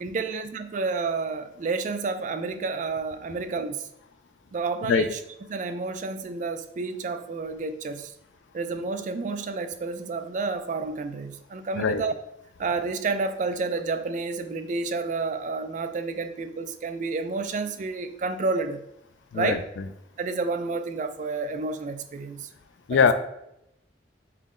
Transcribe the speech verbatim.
intelligence of uh, relations of America uh, Americans. The Right. operations and emotions in the speech of uh, gestures. It is the most emotional expressions of the foreign countries. And coming to Right. the uh, restand of culture, the Japanese, British, or uh, uh, North American peoples can be emotions we controlled, right? Right. Right. That is the one more thing of uh, emotional experience. That is Yeah.